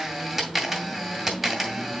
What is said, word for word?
(no speech)